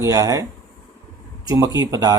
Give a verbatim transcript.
गया है चुंबकीय पदार्थ